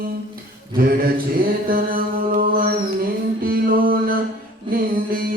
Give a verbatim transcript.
జడ చేతనములు అన్నింటిలోన నిండి